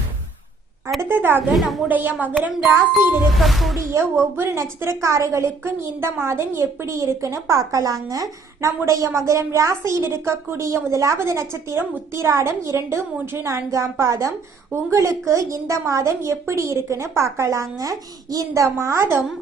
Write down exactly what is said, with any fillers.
அடுத்ததாக நம்முடைய மகரம் ராசியில் இருக்கக்கூடிய ஒவ்வொரு நட்சத்திரக்காரர்களுக்கும் இந்த மாதம் எப்படி இருக்குன்னு பார்க்கலாங்க. நம்முடைய மகரம் ராசியில் இருக்கக்கூடிய முதலாவது நட்சத்திரம் உத்திராடம் இரண்டு மூன்று நான்காம் பாதம். உங்களுக்கு இந்த மாதம் எப்படி இருக்குன்னு பார்க்கலாங்க. இந்த மாதம்